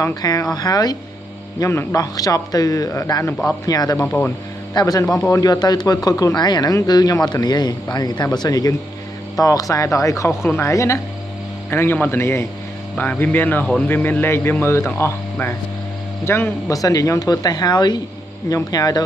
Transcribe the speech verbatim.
องแข่งเอาหายย่อมหนังดอกชอบtừด้านหนึ่งปอบnhà từบางปอนแต่เปอร์เซ็นต์บางปอนโยtừ thôiคนคนไอ้อย่างนั้นคือย่อมเอาตัวนี้บางอย่างแทนเปอร์เซ็นต์อย่างยึงตอกสายต่อไอ้เขาคนไอ้ใช่ไหมอันนั้นย่อมเอาตัวนี้บางวิมเบียนหนวิมเบียนเล็กวิมมือต่างอ๋อบางจังเปอร์เซ็นต์อย่างย่อมthôi tayหายย่อมพยาย